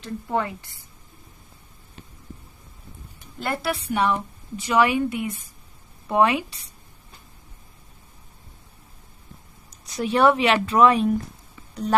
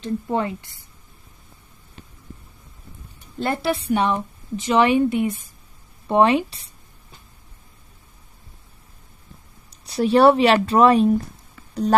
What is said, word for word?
points. Let us now join these points. So here we are drawing